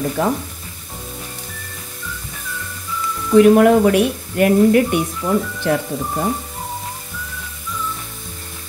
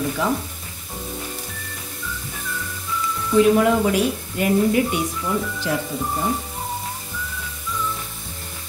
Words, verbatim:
കൊടുക്കാം. കുരുമുളക് പൊടി രണ്ട് ടീസ്പൂൺ ചേർത്ത് കൊടുക്കാം.